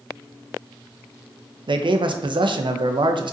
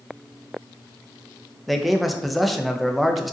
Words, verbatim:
They gave us possession of their large